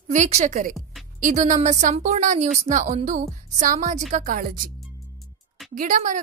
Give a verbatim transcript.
ವೀಕ್ಷಕರೇ, ಇದು ನಮ್ಮ ಸಂಪೂರ್ಣ ನ್ಯೂಸ್ನ ಒಂದು ಸಾಮಾಜಿಕ ಕಾಳಜಿ. ಗಿಡಮರ